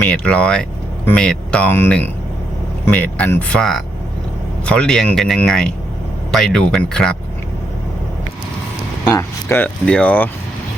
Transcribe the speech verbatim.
เมดร้อยเมดตองหนึ่งเมดอัลฟาเขาเรียงกันยังไงไปดูกันครับอ่ะก็เดี๋ยว